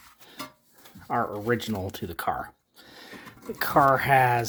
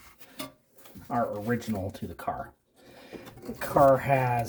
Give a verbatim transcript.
are original to the car. The car has